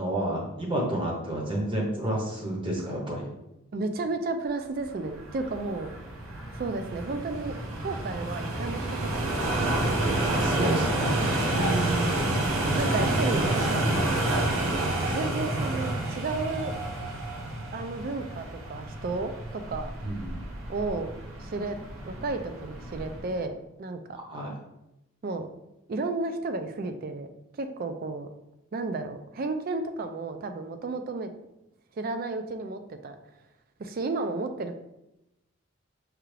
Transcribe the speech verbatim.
のは、今となっては全然プラスですか、やっぱり。めちゃめちゃプラスですね。っていうかもう、そうですね、本当に後悔は一回もしたことないですね。あ、そうですか。うん。なんかやっぱり、全然その違うあの文化とか人とかうん。を知れ、若い時に知れて、なんかはもういろんな人がいすぎて、結構こう、なんだろう、偏見とかも多分もともとめ知らないうちに持ってたし、今も持ってる